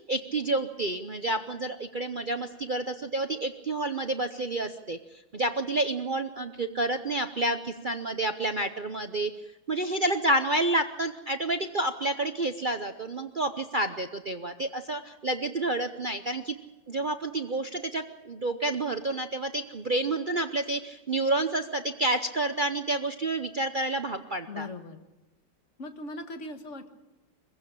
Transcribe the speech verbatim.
एकटी जेवते. म्हणजे आपण जर इकडे मजा-मस्ती करत असतो, तेव्हा ती एकटी हॉलमध्ये बसलेली असते. म्हणजे आपण तिला इन्व्हॉल्व अ, करत नाही आपल्या किस्सांमध्ये, आपल्या मॅटरमध्ये. म्हणजे हे त्याला जाणवायला लागतं आणि ऑटोमॅटिक तो आपल्याकडे खेचला जातो आणि मग तो आपली साथ देतो तेव्हा. ते असं लगेच घडत नाही. कारण की जेव्हा आपण ती गोष्ट त्याच्या डोक्यात भरतो ना, तेव्हा ते एक ब्रेन म्हणतो ना आपलं, ते न्यूरॉन्स असतात, ते कॅच करतात आणि त्या गोष्टीवर विचार करायला भाग पाडतात. बरोबर. मग तुम्हाला कधी असं वाटतं